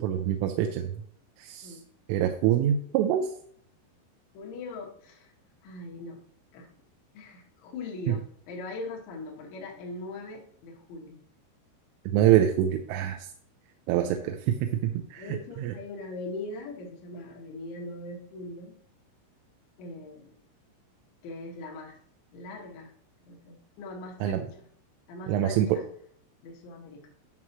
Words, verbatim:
por las mismas fechas, ¿no? Era junio. Junio, ay no, julio, pero ahí rozando, porque era el nueve de julio. El nueve de julio, ah, estaba cerca. De hecho, hay una avenida que se llama Avenida nueve de julio, eh, que es la más larga, no, más Ah, la, ancha, la más la más ancha importante. de Sudamérica.